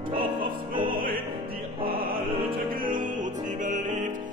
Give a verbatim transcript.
Doch aufs Neue die alte Glut sie belebt.